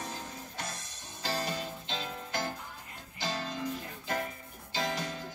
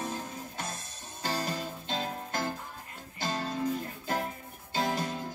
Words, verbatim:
(no speech)